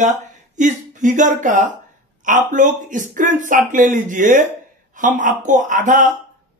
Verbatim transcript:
इस फिगर का आप लोग स्क्रीनशॉट ले लीजिए। हम आपको आधा